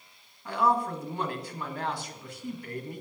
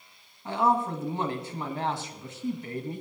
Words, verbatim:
I offered the money to my master, but he bade me